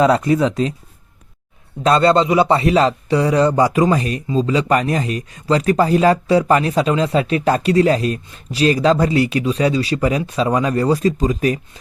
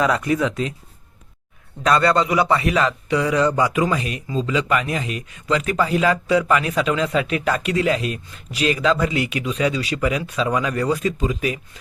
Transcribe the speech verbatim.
राखली जाते। डाव्या बाजूला पाहिलात तर बाथरूम आहे, मुबलक पाणी आहे। वरती पाहिलात तर पाणी साठवण्यासाठी टाकी दिली आहे, जी एकदा भरली की दुसऱ्या दिवशीपर्यंत सर्वांना व्यवस्थित पुरते।